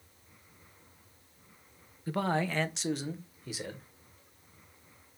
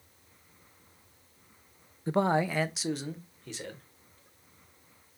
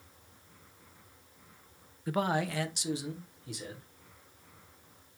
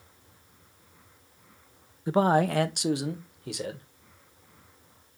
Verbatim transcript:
"Good-bye, Aunt Susan," he said.